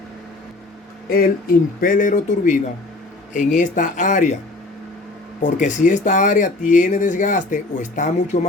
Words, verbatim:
el impeller o turbina en esta área, porque si esta área tiene desgaste o está mucho más